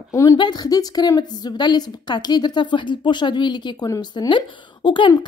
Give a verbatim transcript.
ومن بعد خديت كريمه الزبده اللي تبقات لي درتها في واحد البوشادوي اللي كيكون مسنن، وكنبقى